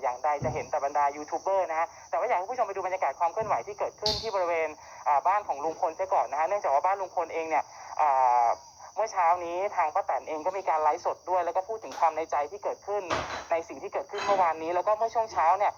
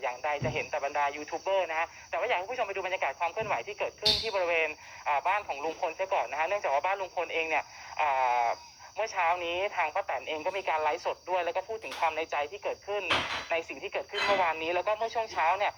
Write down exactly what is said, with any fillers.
อย่างใดจะเห็นแต่บรรดายูทูบเบอร์นะฮะแต่ว่าอยากให้ผู้ชมไปดูบรรยากาศความเคลื่อนไหวที่เกิดขึ้นที่บริเวณบ้านของลุงพลซะก่อนนะฮะเนื่องจากว่าบ้านลุงพลเองเนี่ยเมื่อเช้านี้ทางป้าแตนเองก็มีการไลฟ์สดด้วยแล้วก็พูดถึงความในใจที่เกิดขึ้นในสิ่งที่เกิดขึ้นเมื่อวานนี้แล้วก็เมื่อช่วงเช้าเนี่ย